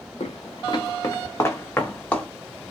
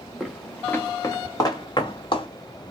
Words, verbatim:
(no speech)